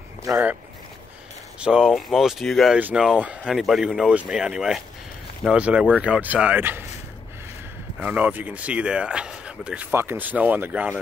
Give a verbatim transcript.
Alright, so most of you guys know, anybody who knows me anyway, knows that I work outside. I don't know if you can see that, but there's fucking snow on the ground.